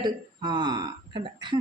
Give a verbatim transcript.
ആ കണ്ട